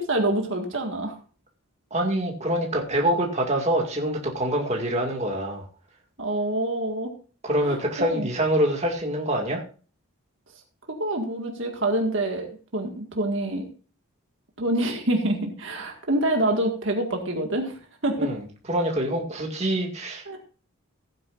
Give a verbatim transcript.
살 너무 젊잖아. 아니, 그러니까 백억을 받아서 지금부터 건강 관리를 하는 거야. 어, 그러면 백 살 어, 이상으로도 살 수 있는 거 아니야? 그거야 모르지. 가는데 돈, 돈이, 돈이. 근데 나도 백억 바뀌거든? 응. 그러니까 이건 굳이